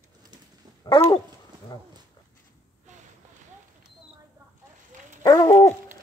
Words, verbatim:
Oh! Oh!